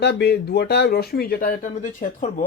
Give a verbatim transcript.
দুটা রশ্মি যেটা এটার মধ্যে ছেদ করবো